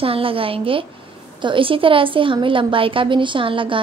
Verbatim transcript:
निशान लगाएंगे। तो इसी तरह से हमें लंबाई का भी निशान लगाना